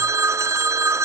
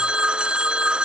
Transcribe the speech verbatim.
(no speech)